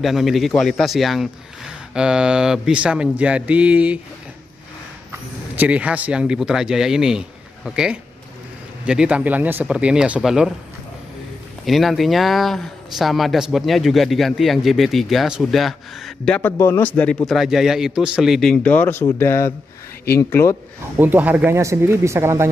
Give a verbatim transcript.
dan memiliki kualitas yang uh, bisa menjadi ciri khas yang di Putrajaya ini. Oke, jadi tampilannya seperti ini ya Sobat Lur. Ini nantinya sama dashboardnya juga diganti yang J B tiga. Sudah dapat bonus dari Putrajaya itu sliding door sudah include. Untuk harganya sendiri bisa kalian tanya